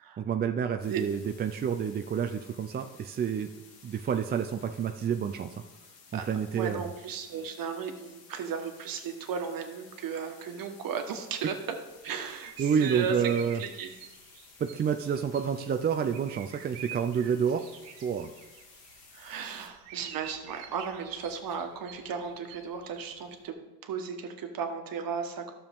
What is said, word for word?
Donc ma belle-mère, elle faisait des Et des peintures, des des collages, des trucs comme ça et c'est des fois les salles, elles sont pas climatisées, bonne chance, hein. En plein Ah, été, ouais, heu non, en plus, heu, généralement, ils préservent plus les toiles en elles-mêmes que, heu, que nous, quoi, donc heu, Oui, c'est, donc heu, c'est heu, compliqué. pas de climatisation, pas de ventilateur, allez, bonne chance, hein, quand il fait quarante degrés dehors, waouh. J'imagine, ouais. Ah non, mais de toute façon, à quand il fait quarante degrés dehors, tu as juste envie de te poser quelque part en terrasse à